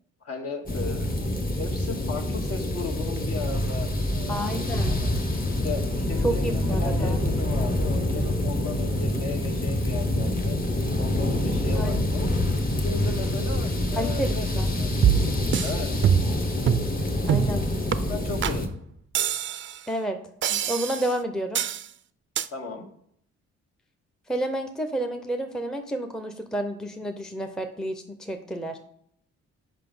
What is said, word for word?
Hani e, hepsi farklı ses grubunun bir arada Aynen. işte Çok iyi bu Temizlikçi arada. muhabbeti vardı. Onların ondan önce D ile şey bir yerlerde. Ondan önce şey vardı. Aynen. Şimdi mesela Kaliteli e, mesela. evet, Aynen. ben çok iyi. Evet. O buna devam ediyorum. Tamam. Felemenk'te Felemenklerin Felemenkçe mi konuştuklarını düşüne düşüne Fertli'yi çektiler.